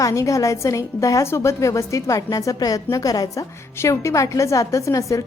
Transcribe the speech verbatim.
पाणी घालायचं नाही, दह्यासोबत व्यवस्थित वाटण्याचा प्रयत्न करायचा. शेवटी वाटलं जातच नसेल